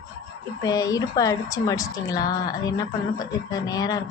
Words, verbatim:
இப்போ இருப்பை அடித்து மடிச்சிட்டிங்களா? அது என்ன பண்ணணும்? இப்போ நேராக இருக்கும்.